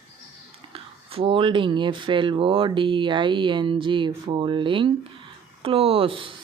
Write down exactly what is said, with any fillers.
folding, F L O D I N G, folding, close,